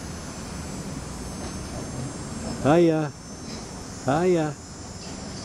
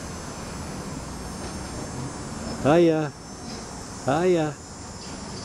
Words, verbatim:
Hiya. Hiya.